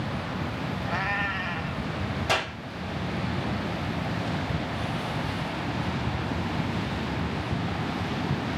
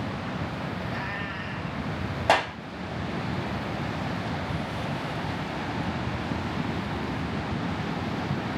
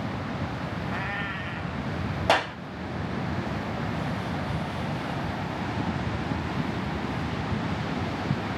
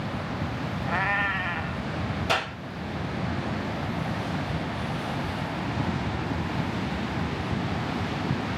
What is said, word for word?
(no speech)